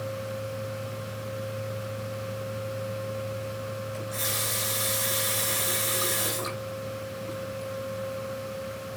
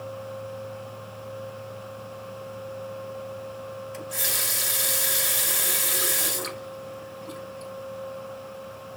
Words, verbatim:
(no speech)